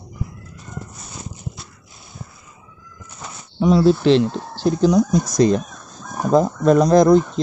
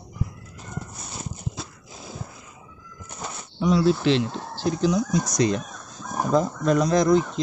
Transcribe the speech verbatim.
നമ്മളിത് ഇട്ട് കഴിഞ്ഞിട്ട് ശരിക്കും മിക്സ് ചെയ്യാം. അപ്പോൾ വെള്ളം വേറെ ഒഴിക്കുക.